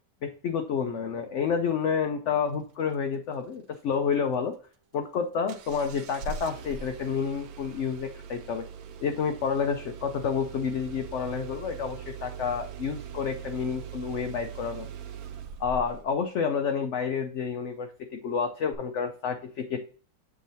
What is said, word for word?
ব্যক্তিগত উন্নয়ন, এই না যে উন্নয়নটা হুট করে হয়ে যেতে হবে, এটা স্লো হইলেও ভালো। মোট কথা তোমার যে টাকাটা আছে এটার একটা মিনিংফুল ইউজে খাটাইতে হবে। যে তুমি পড়ালেখার স- কথাটা বলছো, বিদেশ গিয়ে পড়ালেখা করবো, এটা অবশ্যই টাকা ইউজ করে একটা মিনিংফুল ওয়ে বাইর করার মতো। আর অবশ্যই আমরা জানি বাইরের যে ইউনিভার্সিটি গুলো আছে ওখানকার সার্টিফিকেট